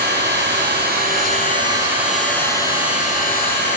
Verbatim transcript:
(no speech)